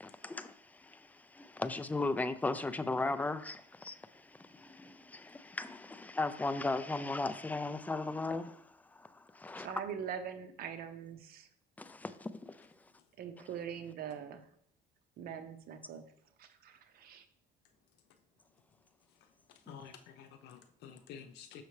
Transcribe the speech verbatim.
It's just moving closer to the router. As one does when we're not sitting on the side of the road. I have eleven items, including the men's necklace. Oh, I forgot about the big stick